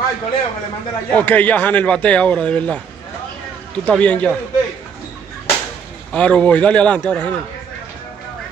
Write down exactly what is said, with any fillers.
Marco, Leo, que le mande la llave. Ok, ya en el bate ahora, de verdad. Tú estás bien ya. Ahora voy, dale adelante ahora, Genel.